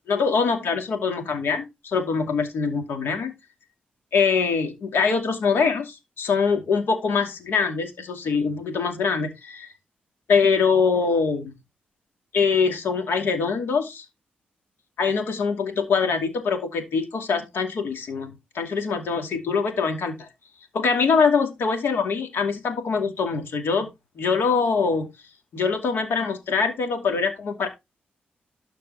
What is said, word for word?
No to oh, no, claro, eso lo podemos cambiar, eso lo podemos cambiar sin ningún problema. Eh, hay otros modelos, son un poco más grandes, eso sí, un poquito más grandes, pero eh, son, hay redondos, hay unos que son un poquito cuadraditos, pero coqueticos, o sea, están chulísimos, están chulísimos, te- si tú lo ves te va a encantar. Porque a mí, la verdad, te voy te voy a decir algo, a mí, a mí sí tampoco me gustó mucho, yo, yo lo, yo lo tomé para mostrártelo, pero era como para